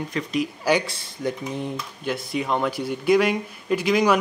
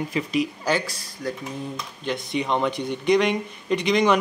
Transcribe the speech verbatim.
fifty x. Let me just see how much is it giving. It's giving one